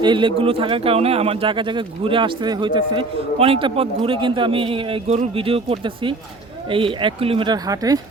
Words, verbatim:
এই লেকগুলো থাকার কারণে আমার জায়গা জায়গায় ঘুরে আসতে হইতেছে। অনেকটা পথ ঘুরে কিন্তু আমি এই গরুর ভিডিও করতেছি এই এক কিলোমিটার হাটে।